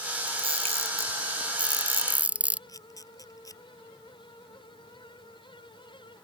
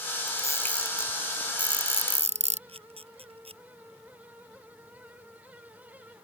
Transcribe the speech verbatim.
(no speech)